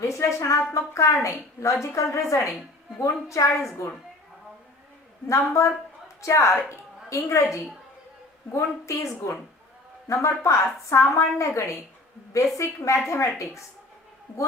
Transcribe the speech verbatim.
विश्लेषणात्मक कारणे, logical reasoning, गुण चाळीस गुण. नंबर चार इंग्रजी, गुण तीस गुण. नंबर पाच सामान्य गणित, बेसिक मॅथमॅटिक्स, गुण